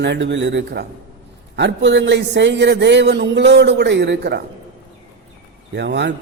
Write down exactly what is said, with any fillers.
நடுவில் இருக்கிறார். அற்புதங்களை செய்கிற தேவன் உங்களோடு கூட இருக்கிறார். என் வாழ்க்கை